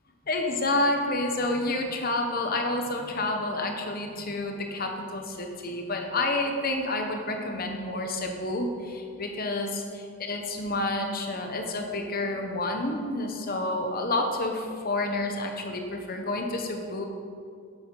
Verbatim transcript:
Exactly. So you travel. I also travel actually to the capital city, but I think I would recommend more Cebu because it's much, uh, it's a bigger one. So a lot of foreigners actually prefer going to Cebu